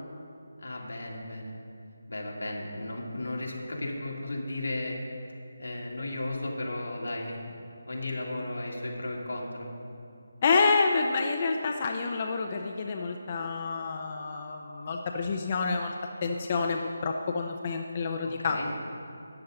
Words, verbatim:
Ah, bene, bene. Beh, va bene, non non riesco a capire come posso dire, ehm, noioso, però dai, ogni lavoro ha i suoi pro e contro. Eh, beh, ma in realtà sai è un lavoro che richiede molta molta precisione, molta attenzione purtroppo quando fai anche il lavoro di Okay. casa.